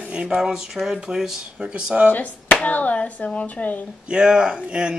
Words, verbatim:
Anybody wants to trade, please hook us up. Just tell us and we'll trade. Yeah, and